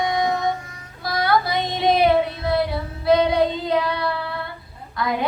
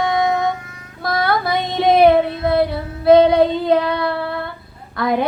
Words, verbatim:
മാമയിലേറി വരും വെളയ്യ അര